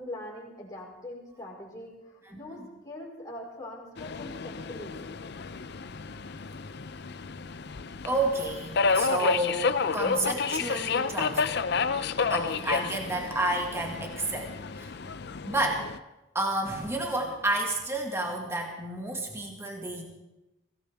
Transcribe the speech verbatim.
planning, adapting strategy, those skills uh, transfer instantly. Okay, Para un viaje so seguro, utiliza conceptually siempre transfer. pasamanos o Okay, I manillas. get that I can accept. But um, you know what? I still doubt that most people they